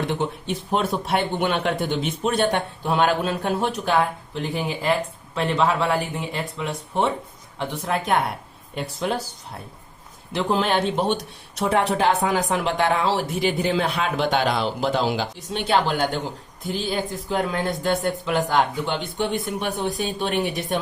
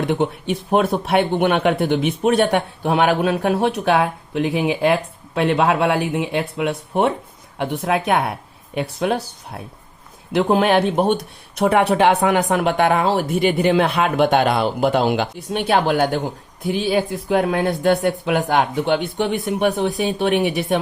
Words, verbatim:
देखो इस फोर से फाइव को गुना करते तो बीस पूरा जाता, तो हमारा गुणनखंड हो चुका है। तो लिखेंगे x, पहले बाहर वाला लिख देंगे x प्लस फोर और दूसरा क्या है x प्लस फाइव। देखो मैं अभी बहुत छोटा छोटा आसान आसान बता रहा हूँ, धीरे धीरे मैं हार्ड बता रहा हूँ बताऊंगा। इसमें क्या बोला देखो थ्री एक्स स्क्वायर माइनस दस एक्स प्लस आठ। देखो अब इसको भी सिंपल से वैसे ही तोड़ेंगे जैसे